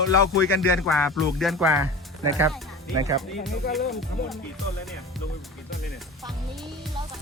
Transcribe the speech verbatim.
เราคุยกันเดือนกว่าปลูกเดือนกว่านะครับนะครับนี่ก็เริ่มเริ่มกี่ต้นแล้วเนี่ยลงไปกี่ต้นเลยเนี่ยฝั่งนี้